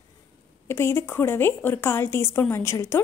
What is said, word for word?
இப்போ இது கூடவே ஒரு கால் டீஸ்பூன் மஞ்சள் தூள்,